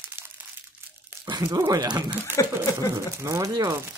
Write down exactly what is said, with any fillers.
どこにあんの海苔を